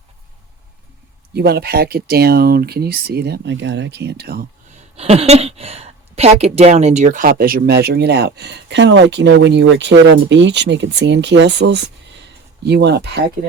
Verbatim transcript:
You want to pack it down. Can you see that? My God, I can't tell. Pack it down into your cup as you're measuring it out. Kind of like, you know, when you were a kid on the beach making sand castles. You want to pack it